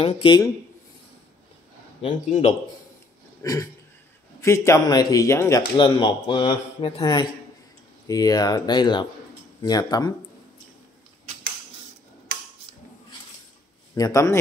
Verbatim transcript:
ngắn kiến, ngắn kiến đục. Phía trong này thì dán gạch lên một mét hai. Thì đây là nhà tắm. Nhà tắm này